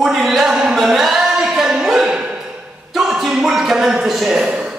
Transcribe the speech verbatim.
قل اللهم مالك الملك تؤتي الملك من تشاء